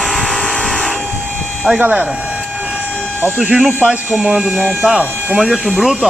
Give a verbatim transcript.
Aí galera, AutoGiro não faz comando não, tá? Comando de bruto, ó.